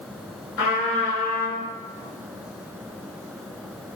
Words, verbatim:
(no speech)